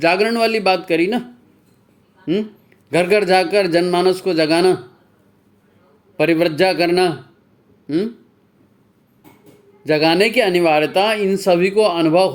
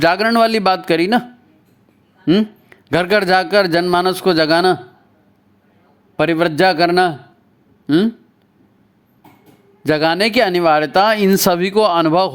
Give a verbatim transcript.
जागरण वाली बात करी ना, हम्म घर घर जाकर जनमानस को जगाना, परिव्रज्या करना, हम्म जगाने की अनिवार्यता इन सभी को अनुभव